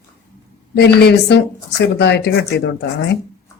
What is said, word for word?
Bell ലീവ്സും ചെറുതായിട്ട് cut ചെയ്ത് കൊടുത്താൽ മതി.